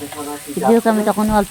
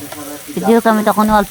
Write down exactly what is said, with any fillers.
যদিও আমি তখন অল্প